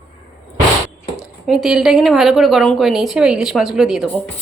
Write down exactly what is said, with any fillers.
আমি তেলটা এখানে ভালো করে গরম করে নিয়েছি, এবার ইলিশ মাছগুলো দিয়ে দেবো।